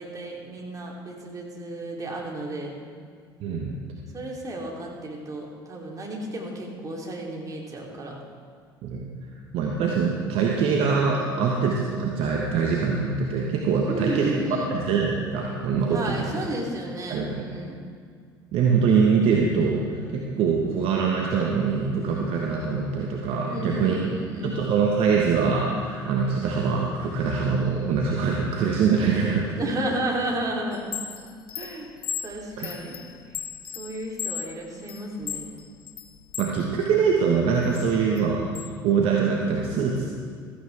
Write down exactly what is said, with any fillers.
体みんな別々であるので、うん。それさえ分かってると多分何着ても結構おしゃれに見えちゃうから。うん、まあ、やっぱりその体型が合ってる人が大事かなと思ってて、結構体型でばったりしてるじゃないですか。はい、そうですよね。でも本当に見てると結構小柄な人なのにブカブカだなと思ったりとか、うん、逆にちょっとそのサイズはあの肩幅と肩幅も同じくらい苦しいんじゃないかな確かにそういう人はいらっしゃいますね。まあきっかけないとなかなかそういう、まあ、オーダーじゃなくてスーツ